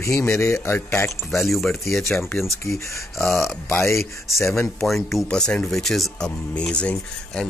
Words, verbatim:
भी मेरे attack value बढ़ती है चैंपियंस की by seven point two percent, which is amazing. And